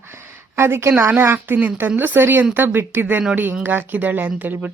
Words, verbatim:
ಅದಕ್ಕೆ ನಾನೇ ಹಾಕ್ತೀನಿ ಅಂತಂದ್ಲು. ಸರಿ ಅಂತ ಬಿಟ್ಟಿದ್ದೆ. ನೋಡಿ ಹೆಂಗೆ ಹಾಕಿದ್ದಾಳೆ ಅಂತೇಳ್ಬಿಟ್ಟು.